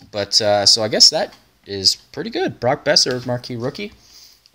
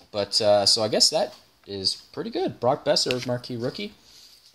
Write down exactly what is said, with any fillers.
But uh, so I guess that is pretty good. Brock Boeser, marquee rookie.